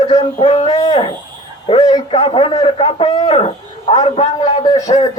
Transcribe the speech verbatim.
পড়লে এই কাফনের কাপড় আর বাংলাদেশে